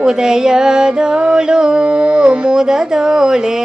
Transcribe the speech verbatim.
ಉದಯದೋಳು ಮುದದೋಳೆ